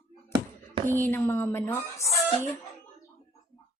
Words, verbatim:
Hingi ng mga manok, see?